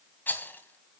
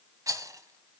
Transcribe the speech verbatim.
(no speech)